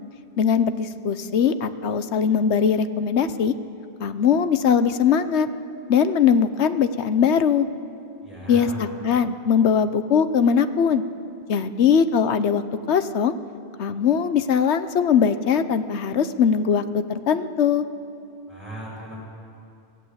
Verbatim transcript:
Dengan berdiskusi atau saling memberi rekomendasi, kamu bisa lebih semangat dan menemukan bacaan baru. Ya, Biasakan membawa buku kemanapun. Jadi, kalau ada waktu kosong, kamu bisa langsung membaca tanpa harus menunggu waktu tertentu. wah terima